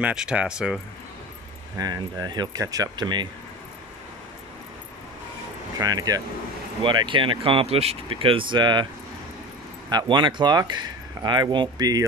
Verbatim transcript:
match Tasso, and uh, he'll catch up to me. I'm trying to get what I can accomplished because uh, at one o'clock I won't be